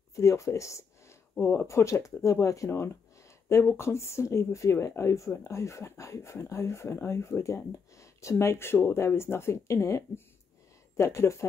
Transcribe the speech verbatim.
for the office or a project that they're working on, they will constantly review it over and over and over and over and over again to make sure there is nothing in it that could affect